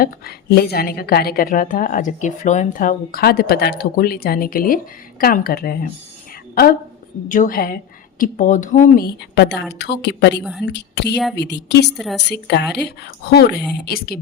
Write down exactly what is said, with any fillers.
तक ले जाने का कार्य कर रहा था, जबकि फ्लोएम था वो खाद्य पदार्थों को ले जाने के लिए काम कर रहे हैं। अब जो है कि पौधों में पदार्थों के परिवहन की क्रियाविधि किस तरह से कार्य हो रहे हैं, इसके